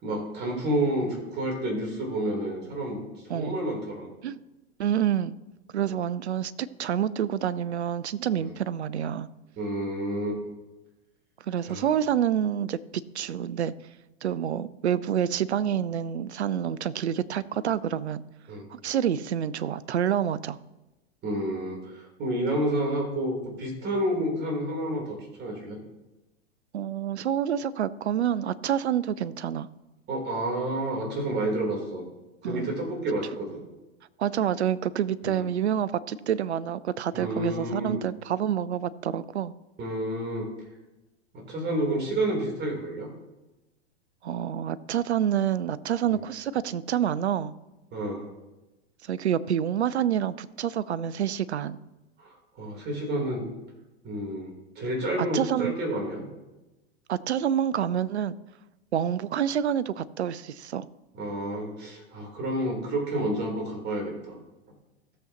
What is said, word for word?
막 단풍 좋고 할 때 뉴스 보면은 사람 어. 정말 많더라. 음음. 그래서 완전 스틱 잘못 들고 다니면 진짜 음. 민폐란 말이야. 음. 그래서 서울 아. 사는 이제 비추. 근데 또 뭐 외부에 지방에 있는 산 엄청 길게 탈 거다 그러면 음. 확실히 있으면 좋아. 덜 넘어져. 음. 그럼 인왕산하고 뭐 비슷한 산 하나만 더 추천해 줄래? 어, 서울에서 갈 거면 아차산도 괜찮아. 어, 아, 아차산 많이 들어봤어. 그 밑에 응. 떡볶이 그쵸. 맛있거든. 맞아, 맞아. 그러니까 그 밑에 음. 유명한 밥집들이 많아고 다들 거기서 음. 사람들 밥은 먹어봤더라고. 음. 아차산도 그럼 시간은 비슷하게 걸려? 어, 아차산은, 아차산은 음. 코스가 진짜 많아. 어. 그래서 그 옆에 용마산이랑 붙여서 가면 세 시간. 어, 세 시간은 음, 제일 짧은 아차산, 짧게 가면? 아차산만 가면은 왕복 한 시간에도 갔다 올 수 있어. 아, 아, 그러면 그렇게 먼저 한번 가봐야겠다.